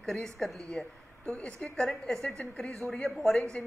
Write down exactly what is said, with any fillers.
increase कर ली है, तो इसके करंट एसेट्स इंक्रीज़ हो रही है, बोरिंग्स